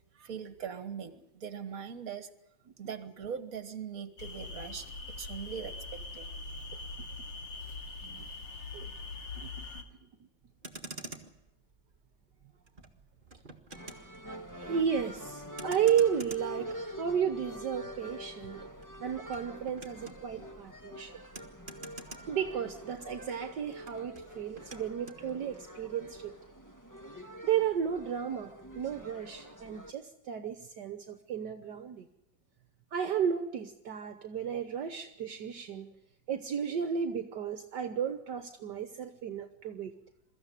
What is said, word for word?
feel grounding. They remind us that growth doesn't need to be rushed, it's only expected. Yes, I like how you deserve patience and confidence as a quiet partnership. Because that's exactly how it feels when you truly experienced it. There are no drama, no rush, and just steady sense of inner grounding. I have noticed that when I rush decision, it's usually because I don't trust myself enough to wait.